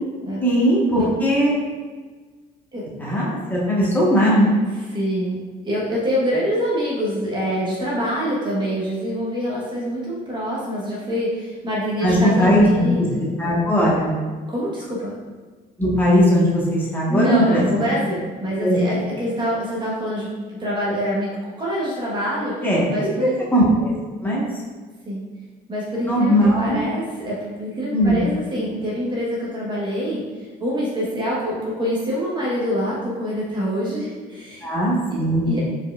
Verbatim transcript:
Sim, porque ah, você atravessou o mar, né? Eu eu tenho grandes amigos, eh, de trabalho também, eu desenvolvi relações muito próximas, já fui madrinha de Mas no país onde casamento. você está agora? Como? Desculpa. No país onde você está agora ou no Não, não, no Brasil? Brasil, mas assim, é Brasil. é que você estava você estava falando de de trabalho, eh, amigo com colega de trabalho, É, mas às por vezes acontece, mas Sim, mas por incrível que normal. parece é por incrível que Hum. pareça, assim, teve empresa que eu trabalhei, uma especial que eu que eu conheci o meu marido lá, estou com ele até hoje, Ah, e e é sim.